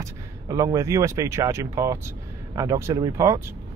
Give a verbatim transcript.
along with U S B charging ports and auxiliary ports.